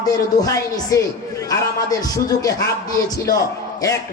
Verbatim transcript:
আমাদের দোহাই নিছে আর আমাদের সুযোগে হাত দিয়েছিল এক